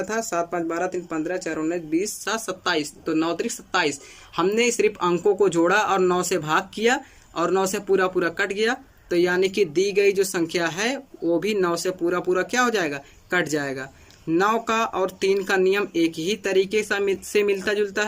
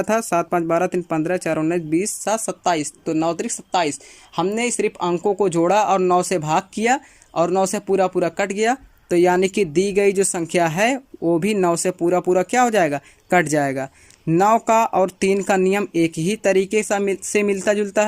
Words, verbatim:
था सात पाँच बारह तीन पंद्रह चार उन्नीस बीस सात सत्ताईस, तो नौ त्रिक सत्ताईस। हमने सिर्फ अंकों को जोड़ा और नौ से भाग किया और नौ से पूरा पूरा कट गया, तो यानी कि दी गई जो संख्या है वो भी नौ से पूरा पूरा क्या हो जाएगा, कट जाएगा। नौ का और तीन का नियम एक ही तरीके से मिलता जुलता है।